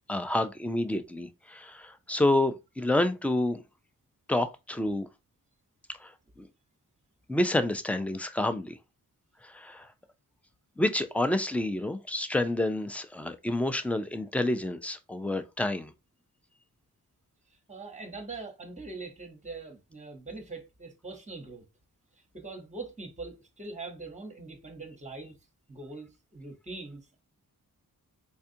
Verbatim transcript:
uh, hug immediately. So you learn to talk through misunderstandings calmly, which honestly, you know, strengthens uh, emotional intelligence over time. Uh, another unrelated uh, uh, benefit is personal growth because both people still have their own independent lives, goals, routines,